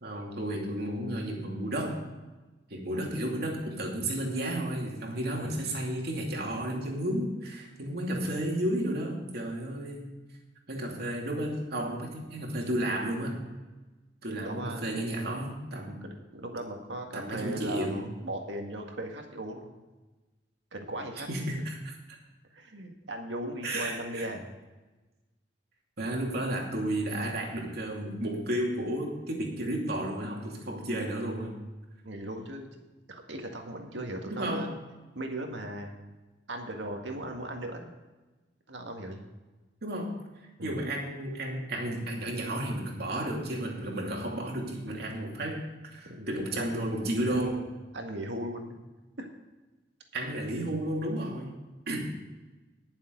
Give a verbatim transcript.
Ờ, tôi thì tôi muốn ờ, giúp mình mua đất. Thì mua đất thì lúc đó cũng tự cũng sẽ lên giá thôi, trong khi đó mình sẽ xây cái nhà trọ lên cho mướn, thì quán cà phê ở dưới rồi đó, trời ơi. Quán cà phê lúc đó ông mấy cái quán cà phê tôi làm luôn á. Tôi làm Nếu quán cà mà phê nhỏ nhỏ tầm cái- lúc đó mà có cà tầm mấy chục phê là triệu. bỏ tiền vô thuê khách uống, cần quá thì khách ăn vô uống liên quan năm nha. Và lúc đó là tôi đã đạt được ờ, mục tiêu của cái việc crypto luôn á, tôi không chơi nữa luôn á. Nghỉ luôn chứ. Ý là tao vẫn chưa hiểu tụi Đúng nó, không? mấy đứa mà ăn được rồi cái muốn ăn muốn ăn nữa đấy, tao tao không hiểu gì. Đúng không? Nhưng mà Ừ. ăn ăn ăn ăn nhỏ nhỏ thì mình còn bỏ được, chứ mình mình còn không bỏ được gì, mình ăn một phát từ một trăm đô một triệu đô. Ăn nghỉ hưu luôn. Ăn là nghỉ hưu luôn, đúng rồi.